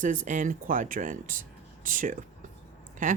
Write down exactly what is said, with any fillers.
is in quadrant two. Okay.